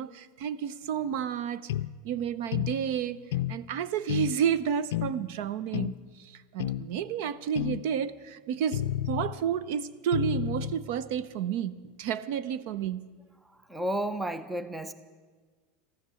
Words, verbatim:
Thank you so much. You made my day. And as if he saved us from drowning. But maybe actually he did because hot food is truly emotional first aid for me. Definitely for me. Oh my goodness.